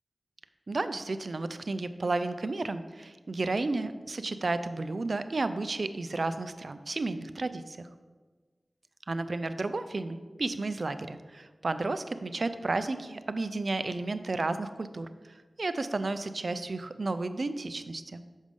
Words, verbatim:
Да, действительно, вот в книге «Половинка мира» героиня сочетает блюда и обычаи из разных стран в семейных традициях. А, например, в другом фильме «Письма из лагеря» подростки отмечают праздники, объединяя элементы разных культур, и это становится частью их новой идентичности.